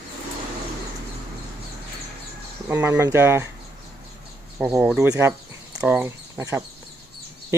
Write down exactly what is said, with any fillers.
น้ำมันมันจะโอ้โหดูสิครับกองนะครับ